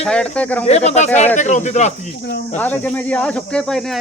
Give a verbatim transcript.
side ਤੇ ਕਰਾਉਂਦੇ ਇਹ ਬੰਦਾ ਸਾਈਡ ਤੇ ਕਰਾਉਂਦੀ ਦਰਖਤ ਜੀ ਆਹ ਜਿਵੇਂ ਜੀ ਆਹ ਸੁੱਕੇ ਪਏ ਨੇ